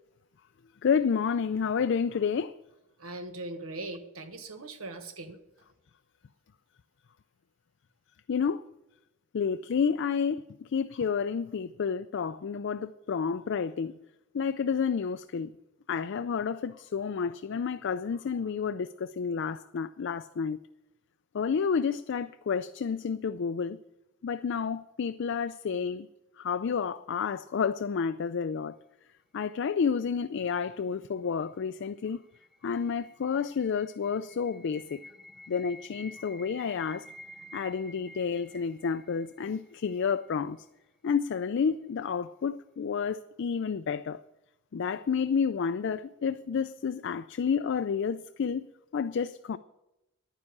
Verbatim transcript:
Good morning. How are you doing today? I'm doing great. Thank you so much for asking. You know, lately I keep hearing people talking about the prompt writing like it is a new skill. I have heard of it so much. Even my cousins and we were discussing last na- last night. Earlier we just typed questions into Google, but now people are saying how you a- ask also matters a lot. I tried using an A I tool for work recently, and my first results were so basic. Then I changed the way I asked, adding details and examples and clear prompts, and suddenly the output was even better. That made me wonder if this is actually a real skill or just